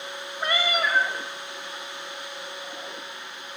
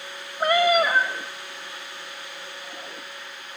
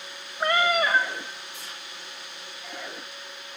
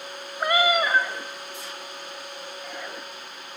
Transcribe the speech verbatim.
(no speech)